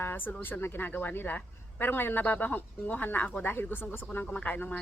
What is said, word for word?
uh, solution na ginagawa nila. Pero ngayon nababanguhan na ako dahil gustong gusto ko nang kumakain ng mga